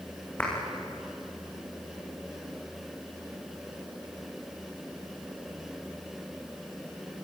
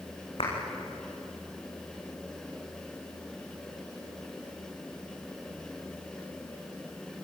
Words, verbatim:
(no speech)